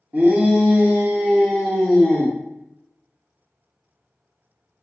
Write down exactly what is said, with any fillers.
Mm.